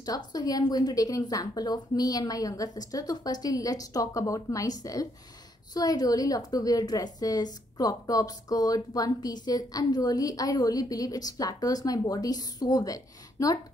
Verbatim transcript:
stuff. So here I'm going to take an example of me and my younger sister. So firstly, let's talk about myself. So I really love to wear dresses, crop tops, skirt, one pieces, and really I really believe it flatters my body so well. Not